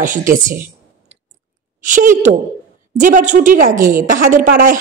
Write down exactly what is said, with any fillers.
আসিতেছে। সেই তো যেবার ছুটির আগে তাহাদের পাড়ায়